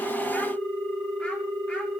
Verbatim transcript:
(no speech)